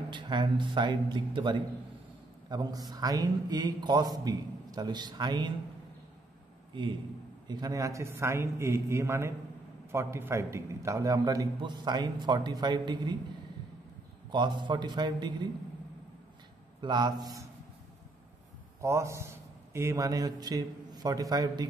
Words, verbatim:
hand side লিখতে পারি এবং সাইন এ কস বি, তাহলে সাইন এ এখানে আছে সাইন এ, এ মানে ফর্টি ফাইভ ডিগ্রি, তাহলে আমরা লিখবো সাইন ফর্টি ফাইভ ডিগ্রি কস forty five degree plus cos এ মানে হচ্ছে ফর্টি ফাইভ ডিগ্রি